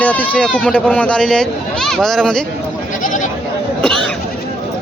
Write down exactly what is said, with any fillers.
अतिशय खूप मोठ्या प्रमाणात आलेले आहेत बाजारामध्ये.